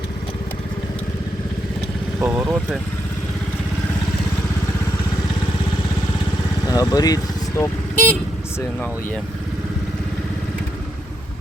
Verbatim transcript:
повороти, габарит, стоп, сигнал є.